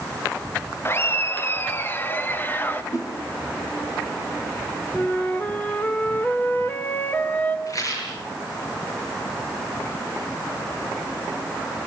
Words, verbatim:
(no speech)